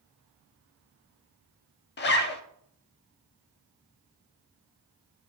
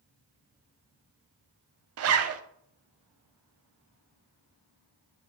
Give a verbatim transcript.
(no speech)